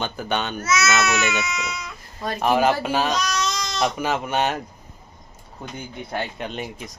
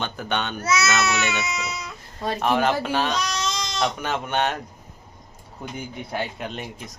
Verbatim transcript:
मतदान ना भूले दोस्तों, और अपना अपना अपना खुद ही डिसाइड कर लेंगे किस